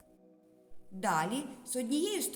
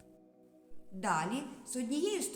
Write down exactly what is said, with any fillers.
Далі з однією